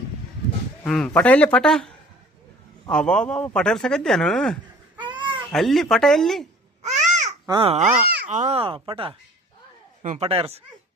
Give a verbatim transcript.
ಹ್ಮ್ ಪಟ ಎಲ್ಲಿ ಪಟ? ಅವ ಪಟ ಇರ್ಸಕತ್ತೇನು? ಅಲ್ಲಿ ಪಟ ಎಲ್ಲಿ? ಹಾ ಆ ಪಟ. ಹ್ಮ್ ಪಟ ಇರ್ಸ.